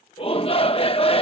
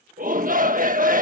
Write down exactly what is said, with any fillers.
(no speech)